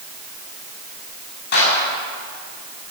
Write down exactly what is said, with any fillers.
(no speech)